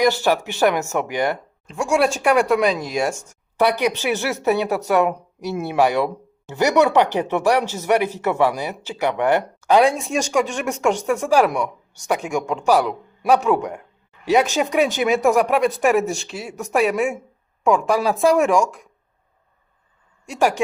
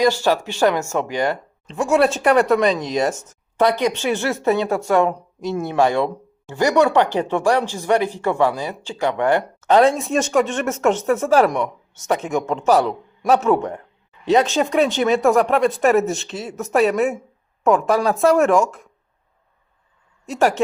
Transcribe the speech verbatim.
Jest czat, piszemy sobie. W ogóle ciekawe to menu jest. Takie przejrzyste, nie to co inni mają. Wybór pakietu dają ci zweryfikowany, ciekawe. Ale nic nie szkodzi, żeby skorzystać za darmo z takiego portalu. Na próbę. Jak się wkręcimy, to za prawie cztery dyszki dostajemy portal na cały rok. I takie